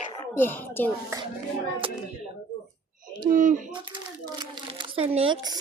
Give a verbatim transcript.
Yeah, joke. Hmm. So next.